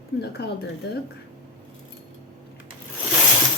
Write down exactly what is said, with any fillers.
Bunu da kaldırdık.